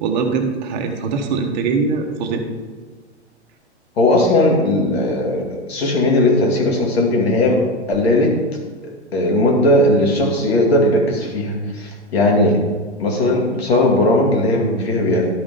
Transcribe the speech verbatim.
والله بجد ه- هتحصل انتاجيه فظيعه. هو اصلا ال- آه، السوشيال ميديا ليها تاثير اصلا سلبي، ان هي قللت المده اللي الشخص يقدر يركز فيها. يعني مثلا بسبب البرامج اللي هي فيها بيانات